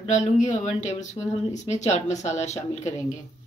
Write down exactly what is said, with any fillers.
डालूंगी और one table spoon हम इसमें चाट मसाला शामिल करेंगे।